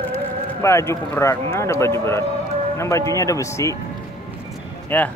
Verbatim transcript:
Baju berat, mana ada baju berat? Nah bajunya ada besi. Ya.